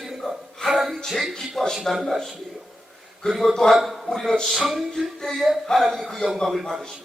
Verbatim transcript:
되는 것, 하나님이 제일 기뻐하신다는 말씀이에요. 그리고 또한 우리는 섬길 때에 하나님이 그 영광을 받으십니다.